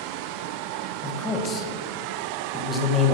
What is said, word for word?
Of course, it was the name